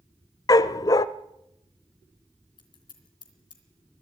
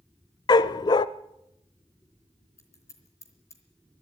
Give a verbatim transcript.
(no speech)